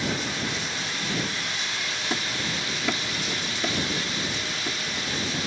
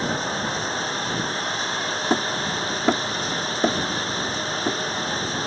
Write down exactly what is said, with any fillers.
(no speech)